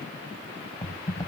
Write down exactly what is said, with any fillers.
(no speech)